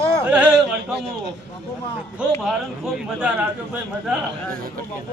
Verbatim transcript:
વડકામો ખૂબ હારણ ખૂબ મજા રાજુભાઈ મજા